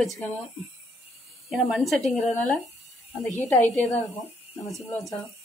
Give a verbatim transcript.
வச்சுக்கோங்க. ஏன்னா மண் சட்டிங்கிறதுனால அந்த ஹீட் ஆகிட்டே தான் இருக்கும் நம்ம சிம்மில் வச்சாலும்.